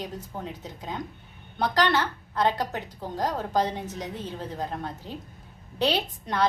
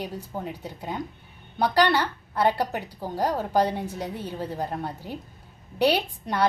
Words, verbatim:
Table spoon எடுத்துருக்கிறேன். மக்கானா அரை cup எடுத்துக்கோங்க, ஒரு பதினஞ்சுலேருந்து இருபது வர மாதிரி. டேட்ஸ் நாலு